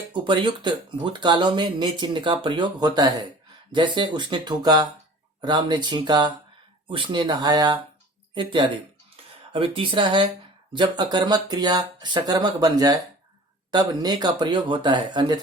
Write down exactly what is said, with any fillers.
उपर्युक्त भूतकालों में ने चिन्ह का प्रयोग होता है, जैसे उसने थूका, राम ने छींका, उसने नहाया इत्यादि। अभी तीसरा है, जब अकर्मक क्रिया सकर्मक बन जाए तब ने का प्रयोग होता है, अन्यथा